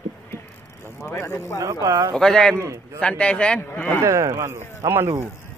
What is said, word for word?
Oke Sen, santai Sen. Aman lu.